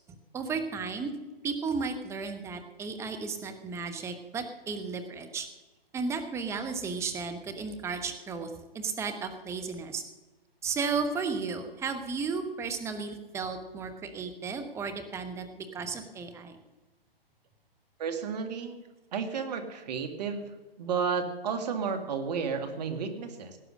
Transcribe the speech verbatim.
Over time, people might learn that A I is not magic but a leverage, and that realization could encourage growth instead of laziness. So, for you, have you personally felt more creative or dependent because of A I? Personally, I feel more creative, but also more aware of my weaknesses.